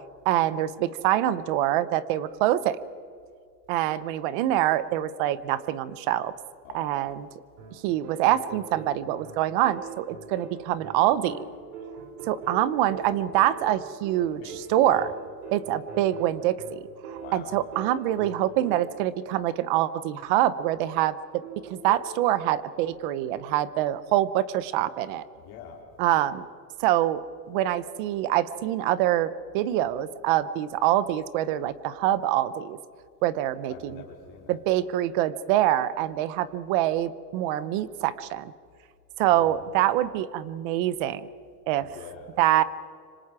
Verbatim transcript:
and there's a big sign on the door that they were closing. And when he went in there, there was like nothing on the shelves. And he was asking somebody what was going on. So it's going to become an Aldi. So I'm wondering, I mean, that's a huge store. It's a big Winn-Dixie. And so I'm really hoping that it's going to become like an Aldi hub where they have the, because that store had a bakery and had the whole butcher shop in it. Yeah. Um, so when I see, I've seen other videos of these Aldis where they're like the hub Aldis, where they're making the bakery goods there and they have way more meat section. So that would be amazing if that